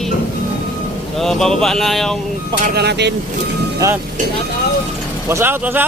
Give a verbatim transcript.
So bababa na yung pangarga natin. Yan. Watch out, watch out.